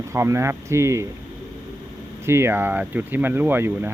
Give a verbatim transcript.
คอมนะครับที่ที่จุดที่มันรั่วอยู่นะ